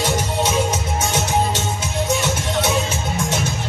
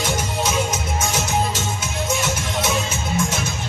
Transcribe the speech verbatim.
(no speech)